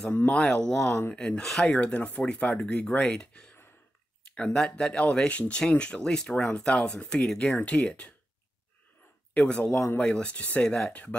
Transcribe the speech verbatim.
a mile long and higher than a forty-five degree grade. And that, that elevation changed at least around a thousand feet, I guarantee it. It was a long way, let's just say that. But